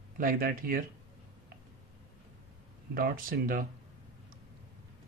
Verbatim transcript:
like that here, dots in the